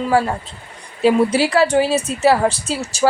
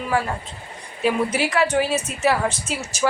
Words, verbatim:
માં નાખી. તે મુદ્રિકા જોઈને સીતા હર્ષથી ઉચ્છવાસ